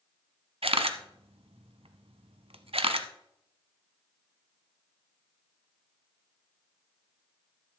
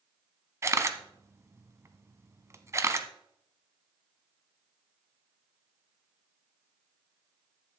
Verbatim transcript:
(no speech)